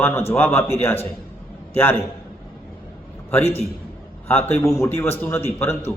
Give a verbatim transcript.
જવાબ આપી રહ્યા છે ત્યારે ફરીથી આ કંઈ બહુ મોટી વસ્તુ નથી, પરંતુ